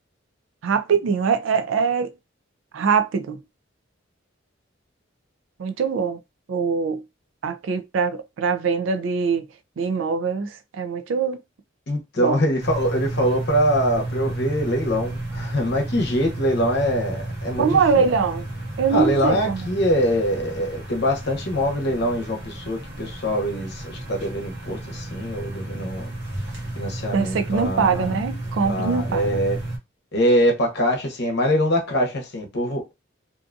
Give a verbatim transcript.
Rapidinho, é, é, é rápido. Muito bom. O, aqui para venda de, de imóveis é muito Então, bom. ele falou, ele falou para eu ver leilão. Mas que jeito, leilão é, é muito Como é difícil. leilão? Eu Ah, não leilão sei é como. aqui, é, é- tem bastante imóvel leilão em João Pessoa que o pessoal, eles acho que tá devendo imposto assim, ou devendo Deve ser financiamento que não paga, para né? Compra e não paga. é, é, pra Caixa, assim, é mais leilão da Caixa, assim, o povo,